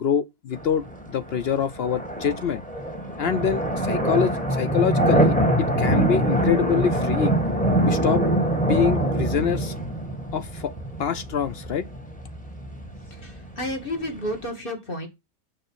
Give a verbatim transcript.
grow without the pressure of our judgment. And then psychology, psychologically, it can be incredibly freeing. We stop being prisoners of fa- past wrongs, right? I agree with both of your points.